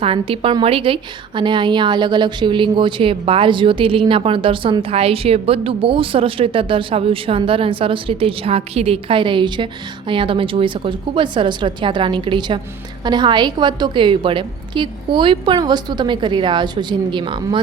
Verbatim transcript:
શાંતિ પણ મળી ગઈ અને અહીંયા અલગ અલગ શિવલિંગો છે, બાર જ્યોતિર્લિંગના પણ દર્શન થાય છે, બધું બહુ સરસ રીતે દર્શાવ્યું છે અંદર અને સરસ રીતે ઝાંખી દેખાઈ રહી છે. અહીંયા તમે જોઈ શકો છો ખૂબ જ સરસ રથયાત્રા નીકળી છે. અને હા, એક વાત તો કહેવી પડે કે કોઈ પણ વસ્તુ તમે કરી રહ્યા છો જિંદગીમાં